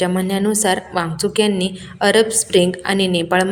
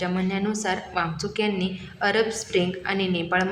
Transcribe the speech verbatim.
त्या म्हणण्यानुसार वांगचुक यांनी अरब स्प्रिंग आणि नेपाळ